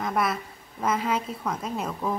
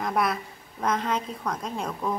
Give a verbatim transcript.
a ba và hai cái khoảng cách này của cô